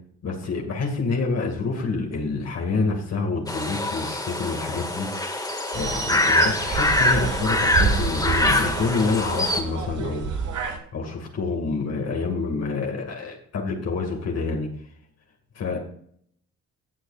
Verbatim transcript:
بس بحس ان هي بقى ظروف ال- الحياة نفسها والضغوط والمشاكل والحاجات دي، ما بقتش حاسس ان انا بتفرج على حد من من كل اللي انا اعرفهم مثلا، او او شفتهم ايام آه، قبل الجواز وكده يعني. ف